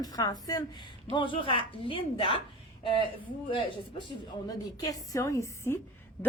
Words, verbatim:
Francine. Bonjour à Linda. Euh, vous, euh, je ne sais pas si on a des questions ici.